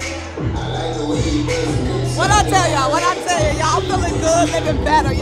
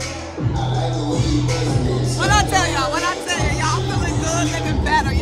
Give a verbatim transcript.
What I tell y'all, what I tell you, y'all feeling good, living better.